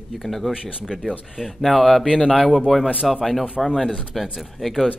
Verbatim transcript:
you can negotiate some good deals. Yeah. Now, uh, being an Iowa boy myself, I know farmland is expensive. It goes